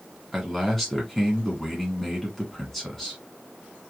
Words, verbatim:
At last there came the waiting maid of the princess.